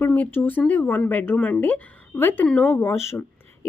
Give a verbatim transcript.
ఇప్పుడు మీరు చూసింది వన్ బెడ్రూమ్ అండి విత్ నో వాష్రూమ్.